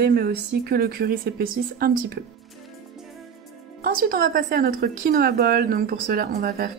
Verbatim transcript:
mais aussi que le curry s'épaississe un petit peu. Ensuite on va passer à notre quinoa bowl, donc pour cela on va faire